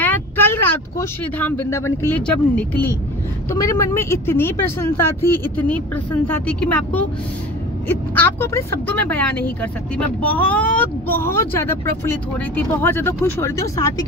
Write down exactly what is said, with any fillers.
मैं कल रात को श्री धाम वृंदावन के लिए जब निकली तो मेरे मन में इतनी प्रसन्नता थी, इतनी प्रसन्नता थी कि मैं आपको इत, आपको अपने शब्दों में बयान नहीं कर सकती। मैं बहुत बहुत ज्यादा प्रफुल्लित हो रही थी, बहुत ज्यादा खुश हो रही थी और साथ ही